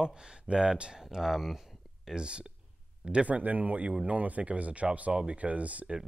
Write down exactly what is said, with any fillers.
that um, is different than what you would normally think of as a chop saw, because it